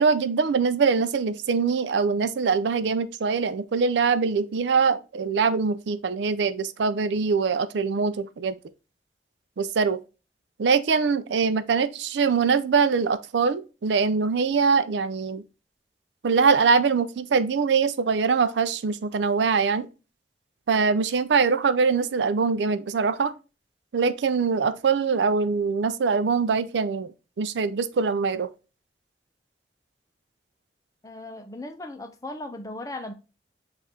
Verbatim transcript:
حلوة جدا بالنسبة للناس اللي في سني أو الناس اللي قلبها جامد شوية، لأن كل اللعب اللي فيها اللعب المخيفة اللي هي زي الديسكفري وقطر الموت والحاجات دي والصاروخ. لكن آه، ما كانتش مناسبة للأطفال، لأنه هي يعني كلها الألعاب المخيفة دي وهي صغيرة ما فيهاش، مش متنوعة يعني. فمش هينفع يروحوا غير الناس اللي قلبهم جامد بصراحة. لكن الأطفال أو الناس اللي قلبهم ضعيف يعني مش هيتبسطوا لما يروحوا. آه، بالنسبة للأطفال لو بتدوري على